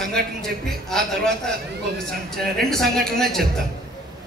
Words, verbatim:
సంఘటన చెప్పి ఆ తర్వాత ఇంకొక రెండు సంఘటనలే చెప్తాం.